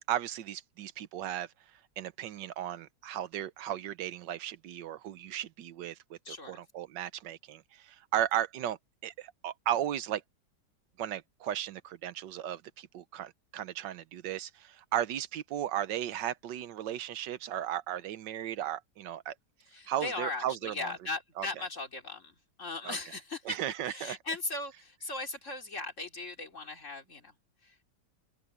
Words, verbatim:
obviously these these people have an opinion on how their how your dating life should be, or who you should be with with their quote Sure. unquote matchmaking. Are are you know it, I always like want to question the credentials of the people kind kind of trying to do this. Are these people, are they happily in relationships? Are are, are they married? Are you know uh, They how's are their how's actually, their yeah, laundry? that that Okay. much I'll give 'em. Um, Okay. and so so I suppose, yeah, they do, they wanna have, you know